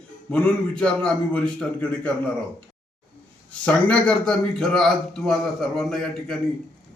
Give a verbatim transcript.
म्हणून विचारणा आम्ही वरिष्ठांकडे करणार आहोत. सांगण्याकरता मी खरं आज तुम्हाला सर्वांना या ठिकाणी